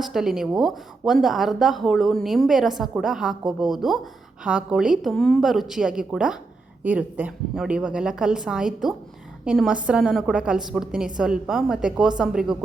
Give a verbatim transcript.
ಅಷ್ಟಲ್ಲಿ ನೀವು ಒಂದು ಅರ್ಧ ಹೋಳು ನಿಂಬೆ ರಸ ಕೂಡ ಹಾಕ್ಕೋಬಹುದು. ಹಾಕ್ಕೊಳ್ಳಿ, ತುಂಬ ರುಚಿಯಾಗಿ ಕೂಡ ಇರುತ್ತೆ. ನೋಡಿ ಇವಾಗೆಲ್ಲ ಕಲಸಾಯಿತು. ಇನ್ನು ಮೊಸರನ್ನು ಕೂಡ ಕಲಿಸ್ಬಿಡ್ತೀನಿ ಸ್ವಲ್ಪ, ಮತ್ತು ಕೋಸಂಬರಿಗೂ